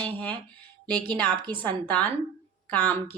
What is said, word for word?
हैं, लेकिन आपकी संतान काम की